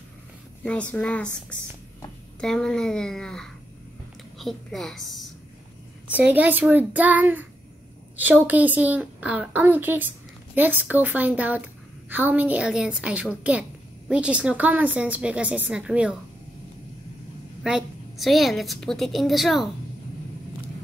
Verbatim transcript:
Nice masks. Diamond head and a heat glass. So guys, we're done showcasing our Omnitrix. Let's go find out how many aliens I should get. Which is no common sense because it's not real. Right? So yeah, let's put it in the show.